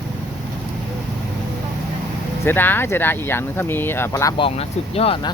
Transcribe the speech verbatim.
เสียดายเสียดายอีกอย่างหนึ่งถ้ามีปลาร้าบองนะสุดยอดนะ